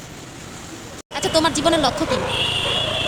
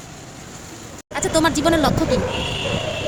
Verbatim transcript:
আচ্ছা, তোমার জীবনের লক্ষ্য কি?